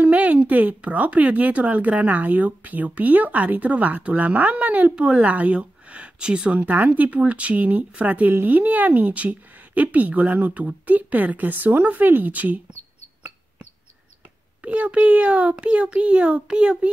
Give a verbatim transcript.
Finalmente, proprio dietro al granaio, Pio Pio ha ritrovato la mamma nel pollaio. Ci son tanti pulcini, fratellini e amici, e pigolano tutti perché sono felici. Pio Pio, Pio Pio, Pio Pio.